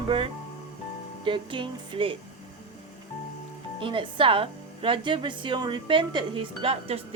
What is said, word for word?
Remember the king fled. In itself, Raja Bersiung repented his bloodthirsty